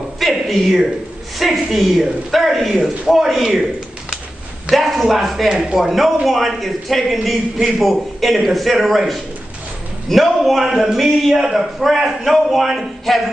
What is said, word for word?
fifty years, sixty years, thirty years, forty years. That's who I stand for. No one is taking these people into consideration. No one, the media, the press, no one has